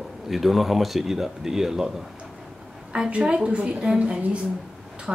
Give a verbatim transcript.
You don't know how much they eat. Uh. They eat a lot. Uh. I try to feed them at least